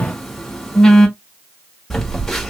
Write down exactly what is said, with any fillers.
(no speech)